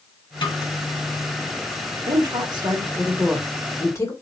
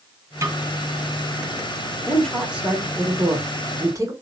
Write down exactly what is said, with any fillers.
Then Trot started for the door, and Tiggle